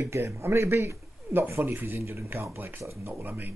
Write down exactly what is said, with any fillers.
Big game. I mean, it'd be not funny if he's injured and can't play, because that's not what I mean.